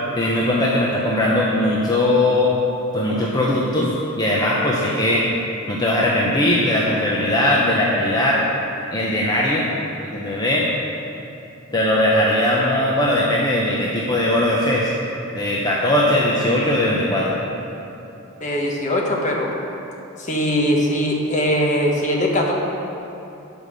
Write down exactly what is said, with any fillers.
teniendo en cuenta que me está comprando mucho, pues, muchos productos y además pues sé que no te vas a arrepentir de la confiabilidad, de la calidad, el denario que te ve, te lo dejaría, una- bueno, depende de qué tipo de oro desees, de catorce, dieciocho, de veinticuatro. De dieciocho, pero si, si, eh, si es de catorce